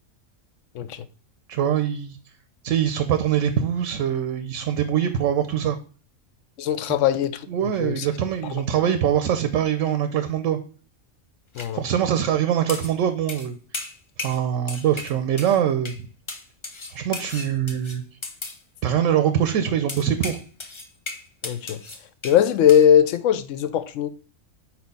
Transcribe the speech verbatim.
Ok. Tu vois, ils, tu sais, ils se sont pas tournés les pouces, euh, ils se sont débrouillés pour avoir tout ça. Ils ont travaillé et tout, donc Ouais, euh, c'est exactement, ils ont travaillé pour avoir ça, c'est pas arrivé en un claquement de doigts. voilà. Forcément, ça serait arrivé en un claquement de doigts, bon, euh, enfin, bof, tu vois, mais là, euh, franchement, tu t'as rien à leur reprocher, tu vois, ils ont bossé pour. Ok. Mais vas-y, ben, tu sais quoi, j'ai des opportunités.